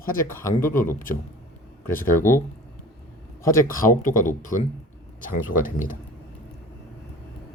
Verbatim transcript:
화재 강도도 높죠. 그래서 결국 화재 가혹도가 높은 장소가 됩니다.